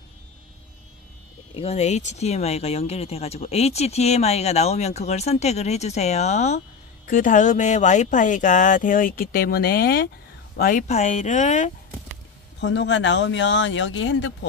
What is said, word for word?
이건 에이치디엠아이가 연결이 돼가지고 에이치디엠아이가 나오면 그걸 선택을 해주세요. 그 다음에 와이파이가 되어 있기 때문에 와이파이를 번호가 나오면 여기 핸드폰